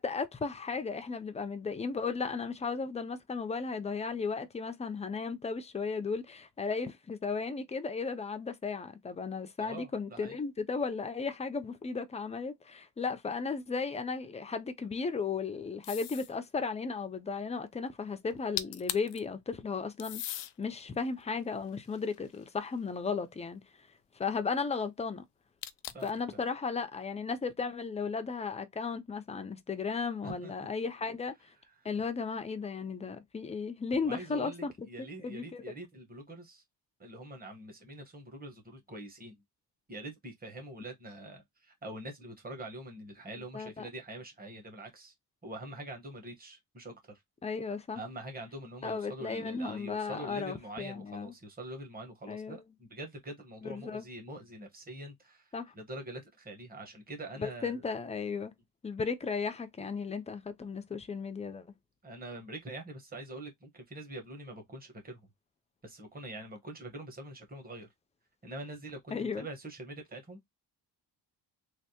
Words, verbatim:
ده اتفه حاجة، احنا بنبقى متضايقين، بقول لا انا مش عاوزة افضل ماسكة الموبايل، هيضيع لي وقتي، مثلا هنام طب الشوية دول، الاقي في ثواني كده ايه ده ده عدى ساعة، طب انا الساعة دي اه ده كنت حقيقي. نمت ده ولا اي حاجة مفيدة اتعملت؟ لا، فانا ازاي انا حد كبير والحاجات دي بتأثر علينا او بتضيع لنا وقتنا، فهسيبها لبيبي او طفل هو اصلا مش فاهم حاجة او مش مدرك الصح من الغلط يعني، فهبقى انا اللي غلطانة. فانا فاهمك. بصراحة لا، يعني الناس اللي بتعمل لاولادها اكاونت مثلا انستجرام ولا اي حاجة، اللي هو يا جماعة ايه ده يعني، ده في ايه ليه وعايز ندخله اقول اصلا لك في يا القصة ليت يا دي ريت يا كده؟ ريت البلوجرز اللي هم عم مسمين نفسهم بلوجرز دول كويسين، يا ريت بيفهموا ولادنا او الناس اللي بيتفرجوا عليهم ان الحياه اللي هم لا شايفينها لا. دي حياه مش حقيقيه، ده بالعكس، هو اهم حاجه عندهم الريتش مش اكتر. ايوه صح. اهم حاجه عندهم ان هم او يوصلوا بتلاقي لل... منهم يوصلوا بقى لليفل قرف معين يعني، اه. وخلاص، يوصلوا لليفل معين وخلاص. لا ايوه بجد بجد الموضوع بالظبط. مؤذي مؤذي نفسيا صح. لدرجه لا تتخيليها. عشان كده بس انا انت ايوه، البريك ريحك يعني اللي انت اخدته من السوشيال ميديا ده؟ انا امريكا يعني، بس عايز اقول لك ممكن في ناس بيقابلوني ما بكونش فاكرهم، بس بكون يعني ما بكونش فاكرهم بسبب ان شكلهم اتغير. انما الناس دي لو كنت ايوه. متابع السوشيال ميديا بتاعتهم